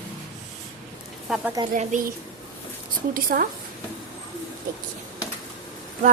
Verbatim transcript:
पापा कर रहे हैं अभी स्कूटी साफ, देखिए।